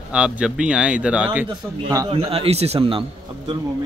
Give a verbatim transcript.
आप जब भी आएँ इधर आके, हाँ इसी सम नाम अब्दुल मोमिन।